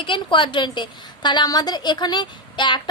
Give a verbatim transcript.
Second কোয়াড্রেন্টে। তাহলে আমাদের এখানে একটা